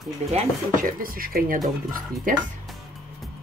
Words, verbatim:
Įvirensim čia visiškai nedaug druskytės.